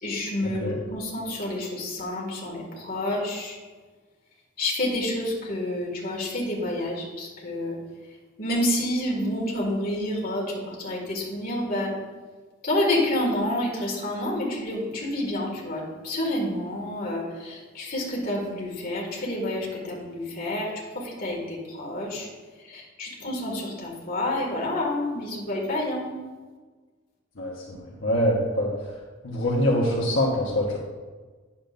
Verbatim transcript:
je me concentre sur les choses simples, sur mes proches. Je fais des choses que, tu vois, je fais des voyages parce que même si, bon, tu vas mourir, ah, tu vas partir avec tes souvenirs, ben, t'aurais vécu un an, il te restera un an, mais tu, le- tu le vis bien, tu vois, sereinement. Euh, tu fais ce que tu as voulu faire, tu fais les voyages que tu as voulu faire, tu profites avec tes proches, tu te concentres sur ta voix, et voilà, hein, bisous, bye bye. Hein. Ouais, c'est vrai. Ouais, pas- revenir aux choses simples en soi, tu vois.